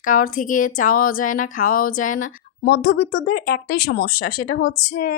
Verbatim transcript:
কারোর থেকে চাওয়াও যায় না, খাওয়াও যায় না। মধ্যবিত্তদের একটাই সমস্যা, সেটা হচ্ছে